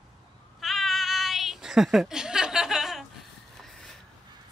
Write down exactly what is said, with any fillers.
Hi!